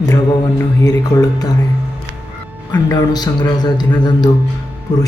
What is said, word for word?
ದ್ರವವನ್ನು ಹೀರಿಕೊಳ್ಳುತ್ತಾರೆ. ಅಂಡಾಣು ಸಂಗ್ರಹದ ದಿನದಂದು ಪುರುಷ